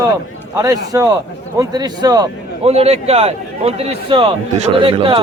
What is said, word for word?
আড়াইশো, উনত্রিশশো, উনরেখা, উনত্রিশশো,